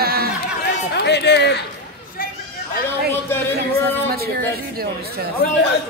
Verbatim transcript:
Hey, dude. I don't want that anywhere else. As much hair as you do on his chest.